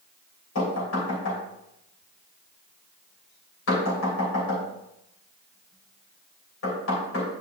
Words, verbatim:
(no speech)